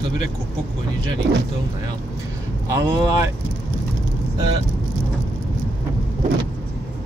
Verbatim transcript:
to by rekao pokojni Jenny Catona, jel? Ali ovaj...